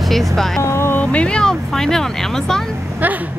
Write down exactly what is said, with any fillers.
She's fine. Oh, maybe I'll find it on Amazon?